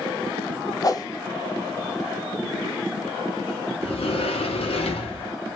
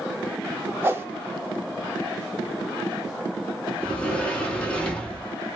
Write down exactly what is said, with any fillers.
(no speech)